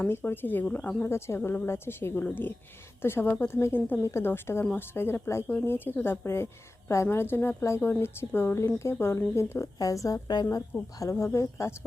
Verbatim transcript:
আমি করছি যেগুলো আমার কাছে অ্যাভেলেবল আছে সেইগুলো দিয়ে। তো সবার প্রথমে কিন্তু আমি একটা দশ টাকার ময়শ্চারাইজার অ্যাপ্লাই করে নিয়েছি। তো তারপরে প্রাইমারের জন্য অ্যাপ্লাই করে নিচ্ছি বোরোলিনকে। বোরোলিন কিন্তু অ্যাজ আ প্রাইমার খুব ভালোভাবে কাজ